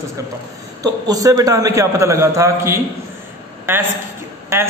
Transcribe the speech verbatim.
करता हूँ। तो उससे बेटा हमें क्या पता लगा था कि एस